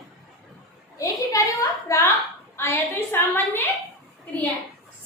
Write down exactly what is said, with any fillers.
एक ही कार्य हुआ राम, आया तो सामान्य क्रिया।